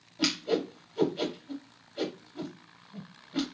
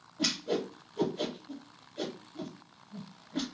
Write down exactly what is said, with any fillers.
(no speech)